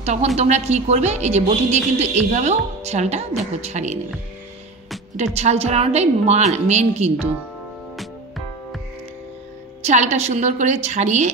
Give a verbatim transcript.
তখন তোমরা কি করবে, এই যে বটি দিয়ে কিন্তু এইভাবেও ছালটা দেখো ছাড়িয়ে নেবে। এটা ছাল ছাড়ানোটাই মেন। কিন্তু ছালটা সুন্দর করে ছাড়িয়ে